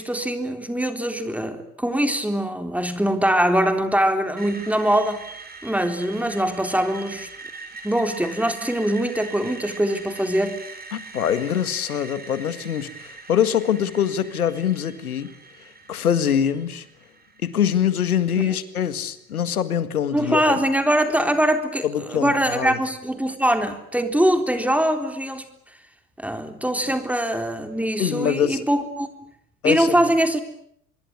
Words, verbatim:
visto assim os miúdos a jogar com isso. Não- acho que não está, agora não está muito na moda, mas, mas nós passávamos bons tempos. Nós tínhamos muita, co- muitas coisas para fazer. Pá, é engraçado, pá, nós tínhamos. Olha só quantas coisas é que já vimos aqui que fazíamos e que os miúdos hoje em dia esquece, não sabem o que é um Não dia, fazem, agora, tá- agora porque sabem o que é um agora carro. agarram-se o telefone, tem tudo, tem jogos e eles ah, estão sempre ah, Ui, nisso mas e, e essa, pouco e não essa, fazem essas.